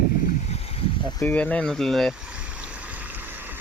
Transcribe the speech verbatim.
પીવે નહીં એટલે